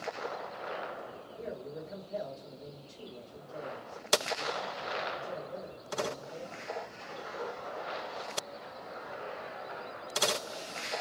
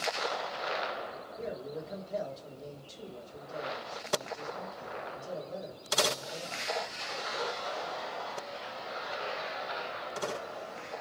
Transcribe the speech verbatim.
Yeah, you would compel to remain two or three days until a minute.